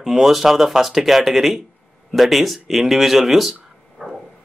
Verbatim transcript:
most of the first category, that is individual views.